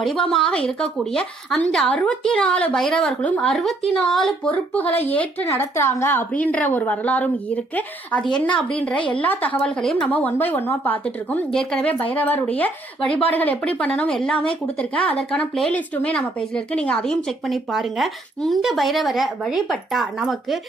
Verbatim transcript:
வடிவமாக இருக்கக்கூடிய அந்த அறுபத்தி நாலு பைரவர்களும் அறுபத்தி நாலு பொறுப்புகளை ஏற்று நடத்துறாங்க அப்படின்ற ஒரு வரலாறும் இருக்கு. அது என்ன அப்படின்ற எல்லா தகவல்களையும் நம்ம ஒன் பை ஒன்னா பார்த்துட்டு இருக்கோம். ஏற்கனவே பைரவருடைய வழிபாடுகள் எப்படி பண்ணணும் எல்லாமே கொடுத்துருக்கேன். அதற்கான பிளேலிஸ்ட்டுமே நம்ம பேஜ்ல இருக்கு, நீங்க அதையும் செக் பண்ணி பாருங்க. இந்த பைரவரை வழிபட்டா நமக்கு